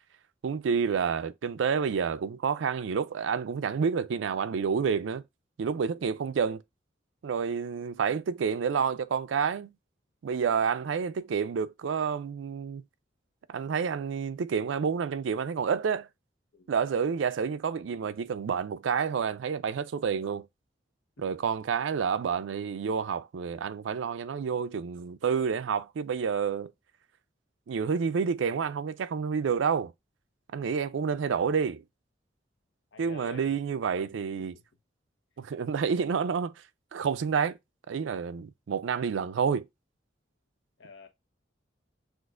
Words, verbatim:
Huống chi là kinh tế bây giờ cũng khó khăn, nhiều lúc anh cũng chẳng biết là khi nào anh bị đuổi việc nữa, nhiều lúc bị thất nghiệp không chừng, rồi phải tiết kiệm để lo cho con cái. Bây giờ anh thấy tiết kiệm được có, anh thấy anh tiết kiệm qua bốn năm trăm triệu anh thấy còn ít á. Lỡ sử giả sử như có việc gì mà chỉ cần bệnh một cái thôi anh thấy là bay hết số tiền luôn. Rồi con cái lỡ bệnh thì vô học rồi anh cũng phải lo cho nó vô trường tư để học, chứ bây giờ nhiều thứ chi phí đi kèm quá, anh không chắc không đi được đâu. Anh nghĩ em cũng nên thay đổi đi, chứ mà đi như vậy thì em thấy nó nó không xứng đáng. Ý là một năm đi lần thôi.